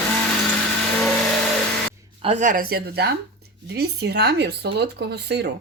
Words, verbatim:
А зараз я додам двісті грамів солодкого сиру.